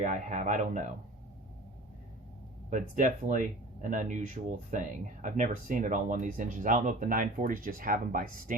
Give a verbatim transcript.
I have. I don't know. But it's definitely an unusual thing. I've never seen it on one of these engines. I don't know if the nine forties just have them by standard.